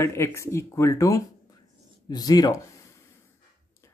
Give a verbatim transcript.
x equal to zero.